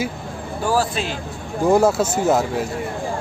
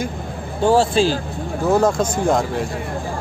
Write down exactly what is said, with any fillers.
दो अस्सी दो लाख अस्सी हज़ार रुपये जी।